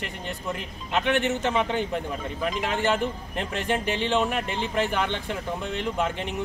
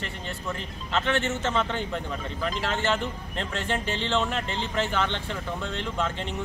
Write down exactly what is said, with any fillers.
Registration చేసుకోర్రి, అట్లనే తిరుగుతే మాత్రం ఇబ్బంది పడతారు. ఈ బండి నాది కాదు, నేను ప్రెసెంట్ ఢిల్లీలో ఉన్నా. ఢిల్లీ ప్రైస్ ఆరు లక్షల తొంభై వేలు బార్గెనింగ్